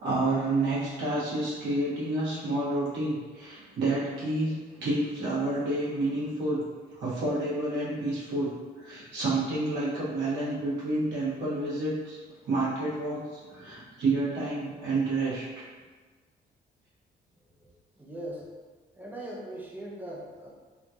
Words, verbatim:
Our next task is creating a small routine that keeps keeps our day meaningful, affordable, and peaceful. Something like a balance between temple visits, market walks, real time, and rest. Yes, and I appreciate the